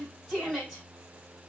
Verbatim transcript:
Damn it!